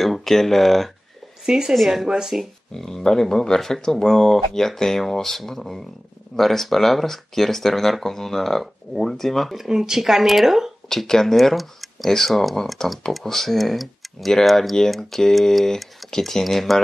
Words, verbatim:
que la... Sí, sería sí. algo así. Vale, bueno, perfecto. Bueno, ya tenemos bueno, varias palabras. ¿Quieres terminar con una última? ¿Un chicanero? Chicanero. Eso, bueno, tampoco sé. Diré a alguien que, que tiene mala